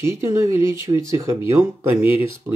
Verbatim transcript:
значительно увеличивается их объем по мере всплытия.